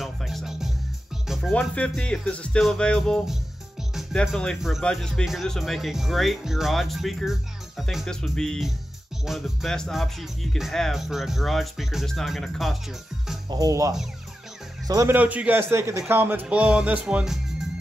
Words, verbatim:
don't think so. So for one hundred fifty dollars, if this is still available, definitely for a budget speaker, this would make a great garage speaker. I think this would be one of the best options you could have for a garage speaker that's not going to cost you a whole lot. So let me know what you guys think in the comments below on this one.